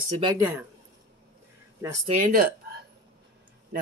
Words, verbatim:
Sit back down. Now stand up.